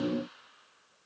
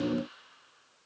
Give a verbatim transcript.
(no speech)